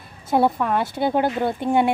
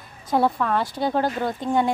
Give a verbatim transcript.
చాలా ఫాస్ట్గా కూడా గ్రోతింగ్ అనేది